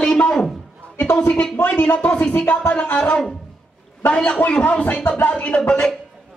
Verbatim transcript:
Limaw. Itong si Dick Boy, di na to sisikatan ng araw. Dahil ako yung sa itablado yung nagbalik.